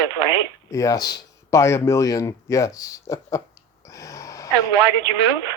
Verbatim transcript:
right? Yes, by a million, yes. And why did you move?